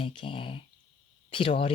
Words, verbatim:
게 비록 어린